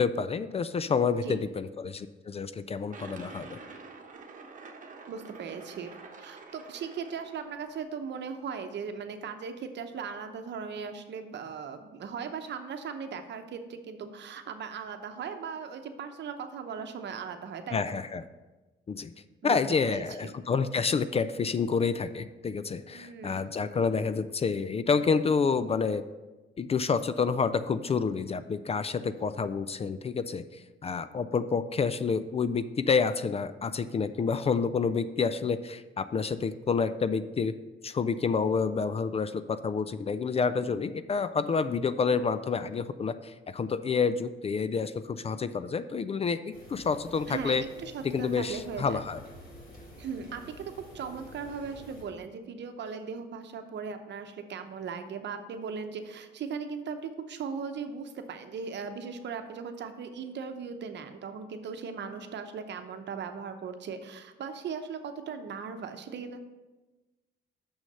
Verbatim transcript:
হতে পারে। এটা আসলে সময়ের জি। ভিত্তিতে ডিপেন্ড করে সেটা যে আসলে কেমন হবে না হবে। বুঝতে পেরেছি। তো সেক্ষেত্রে আসলে আপনার কাছে তো মনে হয় যে মানে কাজের ক্ষেত্রে আসলে আলাদা ধরনের আসলে বা হয় বা সামনাসামনি দেখার ক্ষেত্রে কিন্তু আবার আলাদা হয় বা ওই যে পার্সোনাল কথা বলার সময় আলাদা হয়, তাই হ্যাঁ, তো? হ্যাঁ, হ্যাঁ। জি। না এই বুঝতে যে পেরেছি। এখন তো অনেকে আসলে ক্যাট ফিশিং করেই থাকে। ঠিক আছে? আ হুম, যার কারণে দেখা যাচ্ছে এটাও কিন্তু মানে একটু সচেতন হওয়াটা খুব জরুরি যে আপনি কার সাথে কথা বলছেন, ঠিক আছে? আ অপর পক্ষে আসলে ওই ব্যক্তিটাই আছে না আছে কিনা কিংবা অন্য কোনো ব্যক্তি আসলে আপনার সাথে কোনো একটা ব্যক্তির ছবি কিংবা অবয়ব ব্যবহার করে আসলে কথা বলছে কিনা এগুলো জানাটা জরুরি। এটা হয়তোবা ভিডিও কলের মাধ্যমে আগে হতো না। এখন তো এআই এর যুগ। তো এআই দিয়ে আসলে খুব সহজেই করা যায়। তো এগুলো নিয়ে একটু সচেতন হ্যাঁ, থাকলে একটু এটা কিন্তু সচেতন বেশ থাকলে হয়ে ভালো যায়। হয়। হুম, আপনি কিন্তু খুব চমৎকারভাবে আসলে বললেন যে ভিডিও কলে দেহ ভাষা পড়ে আপনার আসলে কেমন লাগে বা আপনি বললেন যে সেখানে কিন্তু আপনি খুব সহজেই বুঝতে পারেন যে আহ, বিশেষ করে আপনি যখন চাকরির ইন্টারভিউতে নেন তখন কিন্তু সেই মানুষটা আসলে কেমনটা ব্যবহার করছে বা সে আসলে কতটা নার্ভাস সেটা কিন্তু